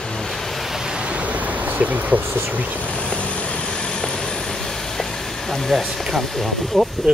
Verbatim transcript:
Sitting across the street. And yes, can't run. Oh,